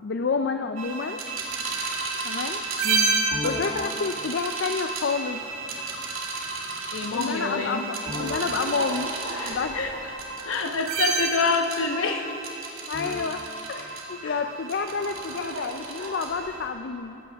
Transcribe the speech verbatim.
بالوومن عموما. تمام. وقدرت اخد الاتجاه التاني خالص، ان انا ابقى ان انا ابقى مامي بس. هتسكت واحد في المية. ايوه، يا اتجاه ده الاتجاه ده، الاتنين مع بعض صعبين.